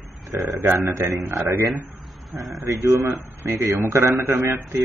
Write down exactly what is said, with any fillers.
ගන්න තැනින් අරගෙන ඍජුවම මේක යොමු කරන්න ක්‍රමයක් තියෙනවා.